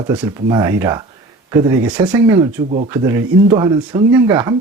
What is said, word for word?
같았을 뿐만 아니라 그들에게 새 생명을 주고 그들을 인도하는 성령과 함께